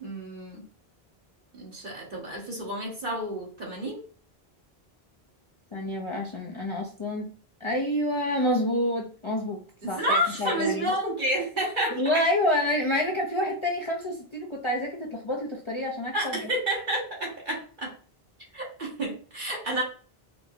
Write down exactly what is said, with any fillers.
مم، مش طب ألف وسبعمية وتسعة وتمانين. ثانية بقى عشان انا اصلا. ايوه مظبوط مظبوط صح، صح مش تسعة وتسعين. ممكن. والله ايوه، انا مع ان كان في واحد تاني خمسة وستين وكنت عايزاكي تتلخبطي وتختاريه عشان اكسب. انا